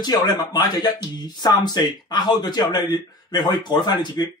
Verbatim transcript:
之後咧，密碼就一二三四，打開咗之後咧，你你可以改翻你自己